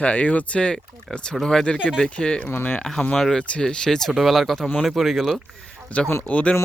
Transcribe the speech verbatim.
এই হচ্ছে ছোট ভাইদেরকে দেখে মানে আমার হচ্ছে সেই ছোটবেলার কথা মনে পড়ে গেল, যখন ওদের